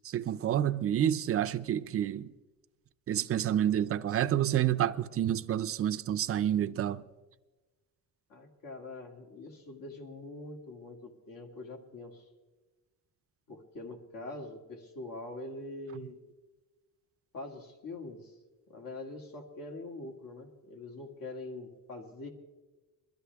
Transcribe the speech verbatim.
Você concorda com isso? Você acha que, que esse pensamento dele tá correto ou você ainda tá curtindo as produções que estão saindo e tal? Ah, cara, isso desde muito, muito tempo eu já penso. Porque no caso, o pessoal, ele faz os filmes, na verdade eles só querem o lucro, né? Eles não querem fazer